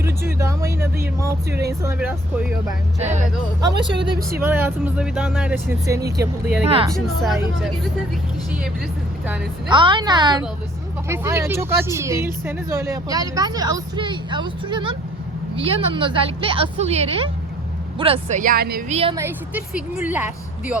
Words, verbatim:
Yorucuydu ama yine de yirmi altı euro insana biraz koyuyor bence. Evet, o, o. Ama şöyle de bir şey var, hayatımızda bir daha nerede şinitsel'in ilk yapıldığı yere gelip şinitsel yiyeceğiz. Gelirseniz iki kişi yiyebilirsiniz bir tanesini. Aynen. Aynen, çok aç değilseniz öyle yapabilirsiniz. Yani bence Avusturya, Avusturya'nın, Viyana'nın özellikle asıl yeri burası. Yani Viyana eşittir Figmüller diyorlar.